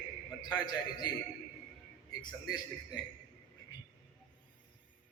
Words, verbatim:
मध्वाचार्य जी एक संदेश लिखते हैं।